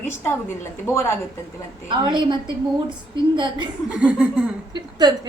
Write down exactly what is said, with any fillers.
ಇಷ್ಟ ಆಗುದಿಲ್ಲಂತೆ, ಬೋರ್ ಆಗುತ್ತಂತೆ. ಮತ್ತೆ ಅವಳಿಗೆ ಮತ್ತೆ ಮೂಡ್ ಸ್ವಿಂಗ್ ಆಗ್ತದೆ.